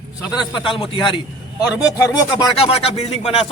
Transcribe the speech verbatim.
सदर अस्पताल मोतिहारी अरबों खरबों का बड़का बड़का बिल्डिंग बना